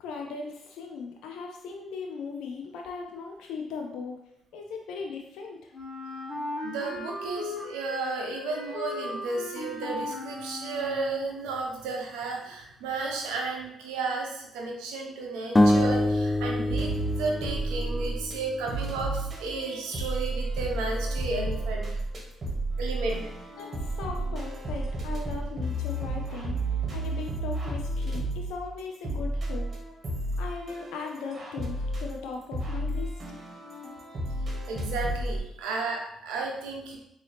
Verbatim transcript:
Cradle Sing. I have seen the movie, but I have not read the book. Is it very different? The book is uh, even more impressive. The description of the ha- Mash and Kia's connection to nature and breathtaking. It's a coming of age story with a mastery elephant element. That sounds perfect. I love nature writing and a bit of history is always a good hook. I will add that too to the top of my list. Exactly. I I think